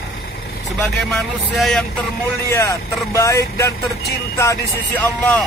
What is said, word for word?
sebagai manusia yang termulia, terbaik dan tercinta di sisi Allah.